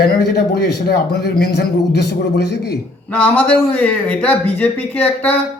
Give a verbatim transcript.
ব্যানারে যেটা বলেছে সেটা আপনাদের মেনশন করে উদ্দেশ্য করে বলেছে কি না? আমাদের এটা বিজেপিকে একটা